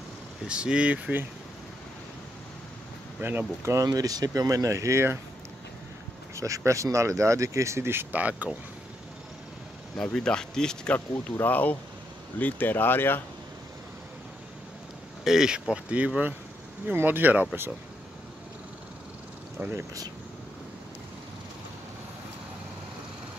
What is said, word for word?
Recife, pernambucano, ele sempre homenageia essas personalidades que se destacam na vida artística, cultural, literária e esportiva, de um modo geral, pessoal. Olha aí, pessoal.